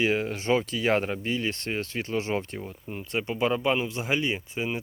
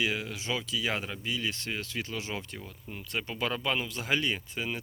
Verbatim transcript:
Жовті ядра, білі, світло-жовті. От. Це по барабану взагалі. Це не